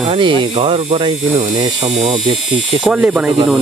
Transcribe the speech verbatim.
अनि घर बनाइदिनु हुने समूह व्यक्ति के कसले बनाइदिनु